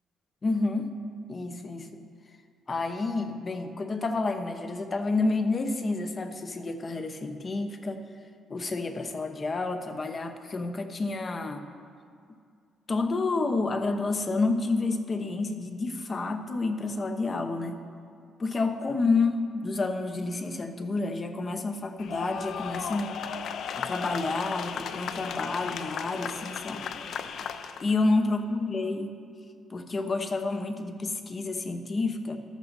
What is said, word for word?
Uhum. Isso, isso. Aí, bem, quando eu tava lá em Minas Gerais, eu tava ainda meio indecisa, sabe? Se eu seguia carreira científica, ou se eu ia pra sala de aula trabalhar, porque eu nunca tinha. Toda a graduação eu não tive a experiência de, de fato, ir pra sala de aula, né? Porque é o comum dos alunos de licenciatura, já começam a faculdade, já começam a trabalhar, a procurar um trabalho na área, assim, sabe? E eu não procurei, porque eu gostava muito de pesquisa científica.